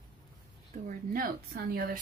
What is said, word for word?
the word notes on the other